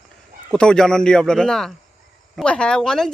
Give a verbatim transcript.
কোথাও জানাননি আপনারা? না, হ্যাঁ অনেক